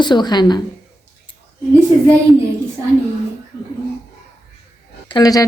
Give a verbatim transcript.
গোসও খায় না, তাহলে